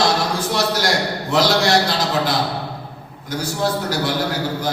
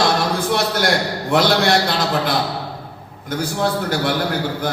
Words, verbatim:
விசுவாசத்துல வல்லமையாக காணப்பட்டான். அந்த விசுவாசத்துடைய வல்லமை